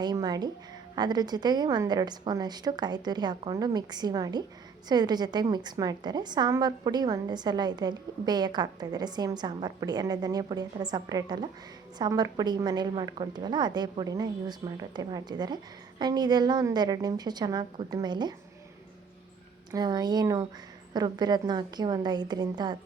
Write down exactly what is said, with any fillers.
Fry ಮಾಡಿ ಅದರ ಜೊತೆಗೆ ಒಂದೆರಡು ಸ್ಪೂನಷ್ಟು ಕಾಯಿ ತುರಿ ಹಾಕ್ಕೊಂಡು ಮಿಕ್ಸಿ ಮಾಡಿ ಸೊ ಇದ್ರ ಜೊತೆಗೆ ಮಿಕ್ಸ್ ಮಾಡ್ತಾರೆ. ಸಾಂಬಾರು ಪುಡಿ ಒಂದೇ ಸಲ ಇದರಲ್ಲಿ ಬೇಯಕ್ಕೆ ಹಾಕ್ತಾಯಿದ್ದಾರೆ. ಸೇಮ್ ಸಾಂಬಾರು ಪುಡಿ ಅಂದರೆ ಧನಿಯಾ ಪುಡಿ ಆ ಥರ ಸಪ್ರೇಟಲ್ಲ, ಸಾಂಬಾರು ಪುಡಿ ಮನೇಲಿ ಮಾಡ್ಕೊಳ್ತೀವಲ್ಲ ಅದೇ ಪುಡಿನ ಯೂಸ್ ಮಾಡುತ್ತೆ ಮಾಡ್ತಿದ್ದಾರೆ. ಆ್ಯಂಡ್ ಇದೆಲ್ಲ ಒಂದೆರಡು ನಿಮಿಷ ಚೆನ್ನಾಗಿ ಕುದ್ದ ಮೇಲೆ ಏನು ರುಬ್ಬಿರೋದನ್ನ ಹಾಕಿ ಒಂದು ಐದರಿಂದ ಹತ್ತು